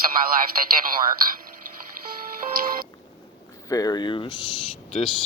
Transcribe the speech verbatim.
in my life that didn't work. Fair use. This